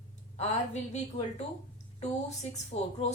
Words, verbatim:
R will be equal to two six four. Cross